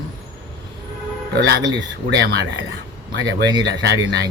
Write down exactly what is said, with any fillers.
तो लागलीस उड्या मारायला. माझ्या बहिणीला साडी नाही